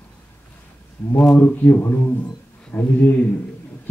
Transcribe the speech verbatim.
म अरू के भनौँ, हामीले